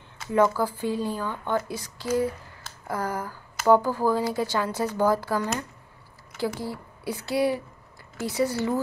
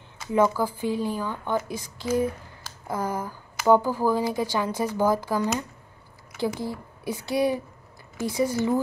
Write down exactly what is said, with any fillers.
lockup feel नहीं हो और इसके पॉपअप होने के चांसेस बहुत कम है, क्योंकि इसके पीसेस लूज